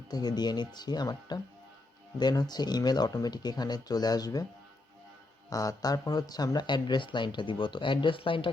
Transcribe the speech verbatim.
থেকে দিয়ে নিচ্ছি আমারটা। দেন হচ্ছে ইমেল অটোমেটিক এখানে চলে আসবে। তারপর হচ্ছে আমরা অ্যাড্রেস লাইনটা দিব। তো অ্যাড্রেস লাইনটা